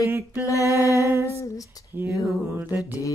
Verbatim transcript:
blessed, you're the dear.